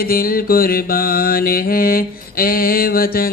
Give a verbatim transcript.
दिल कुर्बान है ए वतन